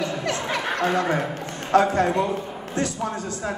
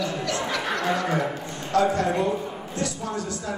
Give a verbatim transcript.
I love it. Okay, well, this one is a standard.